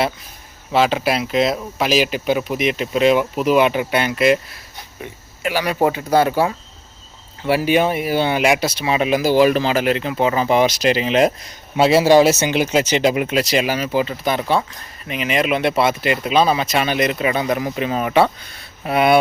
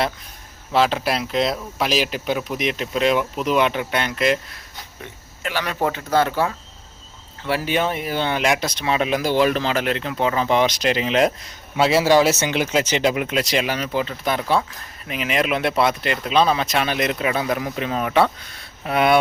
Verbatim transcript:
Water டேங்க்கு, பழைய tipper, புதிய tipper, புது வாட்டர் டேங்க்கு எல்லாமே போட்டுட்டு தான் இருக்கோம். வண்டியும் லேட்டஸ்ட் மாடல்லேருந்து ஓல்டு மாடல் வரைக்கும் போடுறோம். Power ஸ்டேரிங்கில் மகேந்திராவிலே single clutch, double clutch எல்லாமே போட்டுட்டு தான் இருக்கோம். நீங்கள் நேரில் வந்து பார்த்துட்டே எடுத்துக்கலாம். நம்ம சேனல் இருக்கிற இடம் தருமபுரி மாவட்டம்.